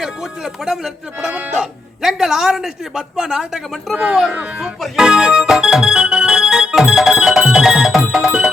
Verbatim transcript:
கூச்சல படம் நிறுத்தின படம் வந்தால் எங்கள் ஆரணி ஸ்ரீ பத்மா நாடக மன்றமும் ஒரு சூப்பர்